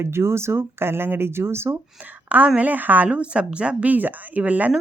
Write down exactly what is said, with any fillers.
juice ಕಲ್ಲಂಗಡಿ juice ಆಮೇಲೆ ಹಾಲು ಸಬ್ಜಾ ಬೀಜ ಇವೆಲ್ಲನೂ